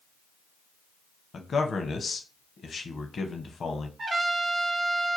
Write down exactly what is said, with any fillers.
A governess, if she were given to falling